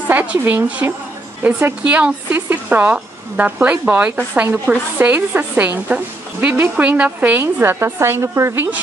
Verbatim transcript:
sete e vinte. Esse aqui é um C C Pro da Playboy, tá saindo por seis e sessenta. B B Cream da Fenza tá saindo por vinte